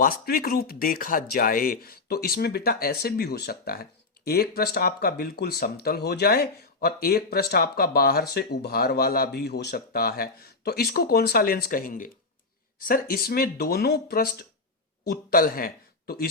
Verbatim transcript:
वास्तविक रूप देखा जाए तो इसमें बेटा ऐसे भी हो सकता है, एक पृष्ठ आपका बिल्कुल समतल हो जाए और एक पृष्ठ आपका बाहर से उभार वाला भी हो सकता है। तो इसको कौन सा लेंस कहेंगे? सर इसमें दोनों पृष्ठ उत्तल हैं, तो